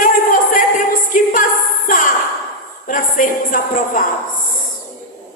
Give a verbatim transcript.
Eu e você temos que passar para sermos aprovados.